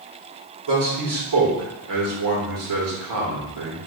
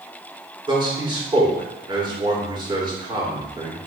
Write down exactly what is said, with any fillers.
Thus he spoke, as one who says common things.